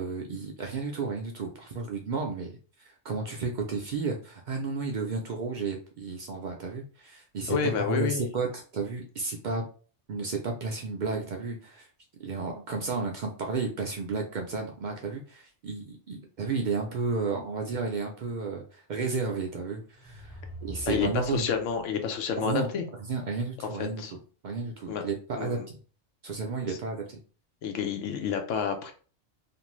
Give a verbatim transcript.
Euh, il- rien du tout, rien du tout. Parfois, je lui demande, mais comment tu fais côté fille? Ah non, non, il devient tout rouge et il s'en va, t'as vu? Il sait Oui, pas bah oui, parler à ses oui. potes, t'as vu? Il sait pas, il ne sait pas placer une blague, t'as vu? Il est en- comme ça, on est en train de parler, il place une blague comme ça, normal, t'as vu? Il, il- t'as vu, il est un peu, euh, on va dire, il est un peu euh, réservé, t'as vu? Et Ah, c'est il est pas vraiment socialement, il est pas socialement rien, adapté, rien, rien du en tout, rien du fait. tout, rien du tout. Il Ma- est pas m- adapté. Socialement, il est pas adapté. il, il, il a pas appris